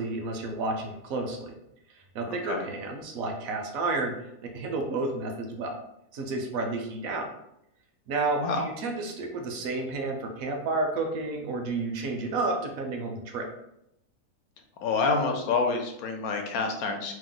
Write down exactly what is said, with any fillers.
unless you're watching closely. Now, thicker pans, like cast iron, they can handle both methods well, since they spread the heat out. Now, wow. do you tend to stick with the same pan for campfire cooking, or do you change it up depending on the trip? Oh, I almost always bring my cast iron